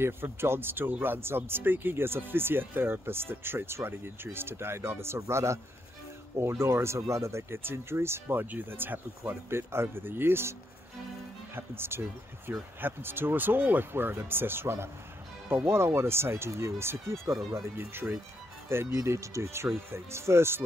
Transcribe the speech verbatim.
Here from John's Tool Runs. I'm speaking as a physiotherapist that treats running injuries today, not as a runner or nor as a runner that gets injuries. Mind you, that's happened quite a bit over the years. Happens to, if you're, happens to us all if we're an obsessed runner. But what I want to say to you is if you've got a running injury, then you need to do three things. Firstly,